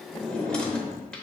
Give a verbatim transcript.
(no speech)